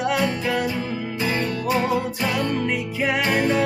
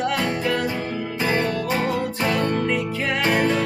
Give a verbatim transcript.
กันโอ้ทำได้แค่